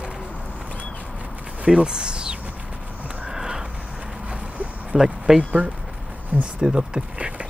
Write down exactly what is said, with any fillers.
feels like paper instead of the